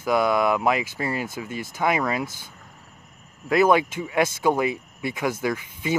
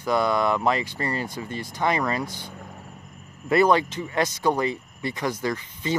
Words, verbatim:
uh, my experience of these tyrants, they like to escalate because they're feeling